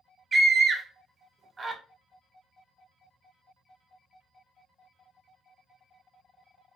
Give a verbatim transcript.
(no speech)